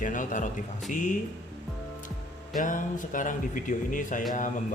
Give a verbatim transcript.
channel Tarot Tivasi. Yang sekarang di video ini saya membahas